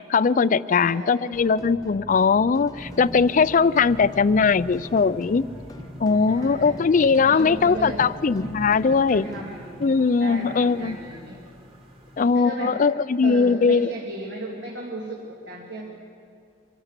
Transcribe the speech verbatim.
เขาเป็นคนจัดการก็จะได้ลดต้นทุนอ๋อเราเป็นแค่ช่องทางจัดจำหน่ายเฉยๆอ๋อเออก็ดีเนาะไม่ต้องสต็อกสินค้าด้วยอืมอืมอ๋อเออก็ดีดีไอเดียดีไม่รู้ไม่ต้องรู้สึกกดดันที่จะ